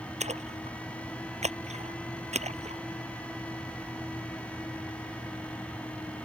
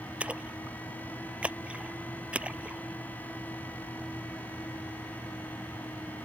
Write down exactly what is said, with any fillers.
(no speech)